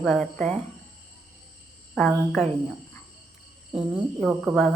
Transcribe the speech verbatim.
ഭാഗത്തെ ഭാഗം കഴിഞ്ഞു. ഇനി യോക്ക് ഭാഗം